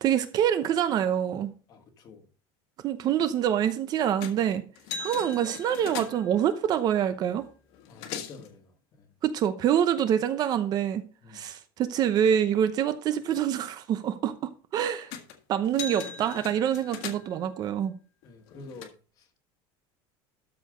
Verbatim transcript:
되게 스케일은 크잖아요. 아, 그쵸. 근데 돈도 진짜 많이 쓴 티가 나는데 항상 뭔가 시나리오가 좀 어설프다고 해야 할까요? 아, 진짜 그래요. 네. 그쵸. 배우들도 되게 짱짱한데 음. 대체 왜 이걸 찍었지 싶을 정도로 남는 게 없다? 약간 이런 생각 든 것도 많았고요. 네, 그래서